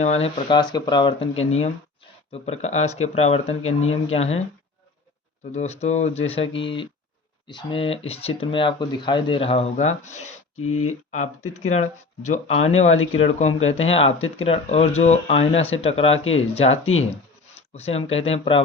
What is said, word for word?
वाले प्रकाश के परावर्तन के नियम। तो प्रकाश के परावर्तन के नियम क्या हैं? तो दोस्तों जैसा कि इसमें इस चित्र में आपको दिखाई दे रहा होगा कि आपतित किरण, जो आने वाली किरण को हम कहते हैं आपतित किरण, और जो आईना से टकरा के जाती है उसे हम कहते हैं परावर्तन।